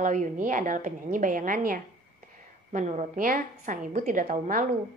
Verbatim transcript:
kalau Yuni adalah penyanyi bayangannya. Menurutnya, sang ibu tidak tahu malu